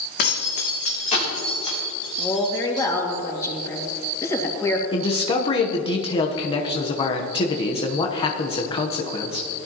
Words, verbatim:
Oh, very well, replied Juniper. This is a queer. In discovery of the detailed connections of our activities and what happens in consequence,